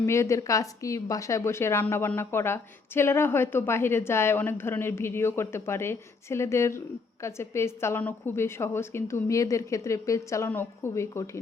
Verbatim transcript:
মেয়েদের কাজ কি বাসায় বসে রান্না বান্না করা। ছেলেরা হয়তো বাইরে যায়, অনেক ধরনের ভিডিও করতে পারে, ছেলেদের কাছে পেজ চালানো খুবই সহজ, কিন্তু মেয়েদের ক্ষেত্রে পেজ চালানো খুবই কঠিন।